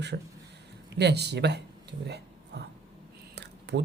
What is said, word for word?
就是练习呗，对不对啊？